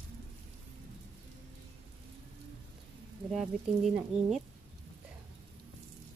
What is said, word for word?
Grabe tindi ng init.